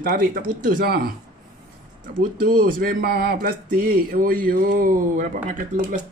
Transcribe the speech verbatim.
Tarik tak putus lah. Tak putus memang plastik. Oh yo, dapat makan telur plastik.